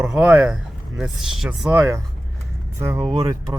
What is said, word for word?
моргає, не щезає. Це говорить про